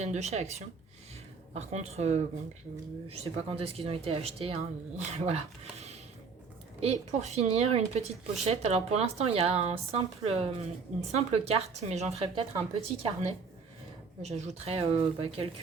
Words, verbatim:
de chez Action. Par contre, euh, bon, je ne sais pas quand est-ce qu'ils ont été achetés. Hein, mais, voilà. Et pour finir, une petite pochette. Alors pour l'instant, il y a un simple, euh, une simple carte, mais j'en ferai peut-être un petit carnet. J'ajouterai euh, bah, quelques